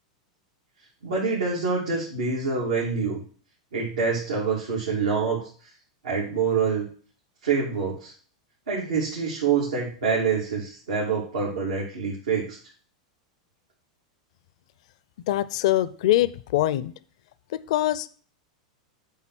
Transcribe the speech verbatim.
Money does not just measure value, it tests our social norms and moral frameworks. And history shows that balance is never permanently fixed. That's a great point because